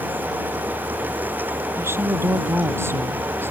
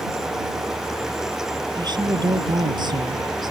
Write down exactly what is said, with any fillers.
You see the dog bark, sir.